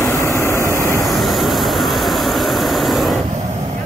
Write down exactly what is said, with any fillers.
(no speech)